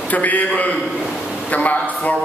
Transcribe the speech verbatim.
to be able to march forward.